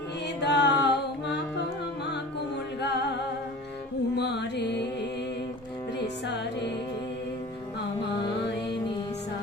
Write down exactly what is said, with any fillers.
দাও মা মা কোমল গা উমারে রে সারে